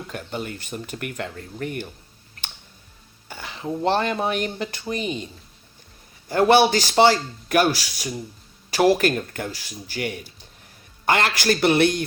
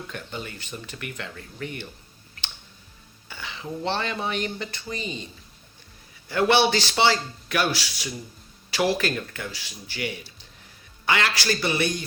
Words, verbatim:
Joker believes them to be very real. Uh, why am I in between? Uh, well, despite ghosts and talking of ghosts and Jinn, I actually believe